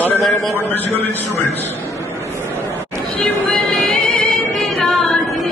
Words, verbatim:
Political instruments.